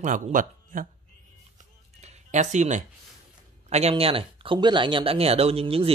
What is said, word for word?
nào cũng bật nhé. eSIM này, anh em nghe này, không biết là anh em đã nghe ở đâu, nhưng những gì